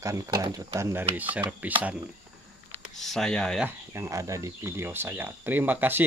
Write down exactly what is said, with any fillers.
akan kelanjutan dari servisan saya ya yang ada di video saya. Terima kasih.